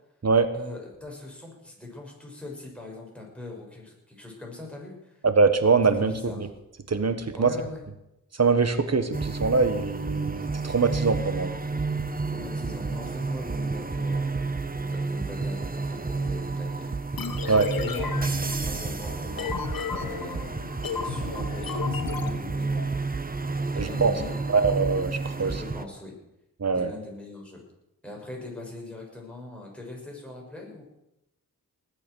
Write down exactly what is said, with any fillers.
Ouais. Euh, t'as ce son qui se déclenche tout seul si par exemple t'as peur ou quelque, quelque chose comme ça, t'as vu? Ah bah tu vois, on a Ça le fait même juste ça. souvenir. C'était le même truc. Moi, Ouais, ça, ouais, ouais. ça m'avait choqué, ce petit son-là, il, il était traumatisant pour moi. Traumatisant. Mais en fait, moi, mon meilleur moment de, de l'année avant la fin de, de l'année, Ouais. c'était vraiment un moment euh, sur un projet, c'était l'un des meilleurs de Je l'année. pense. Ouais, ouais, ouais, ouais, je crois Je aussi. pense, oui. Ouais, C'était ouais. l'un des meilleurs jeux. Et après, t'es passé directement. euh, T'es resté sur la Play ou?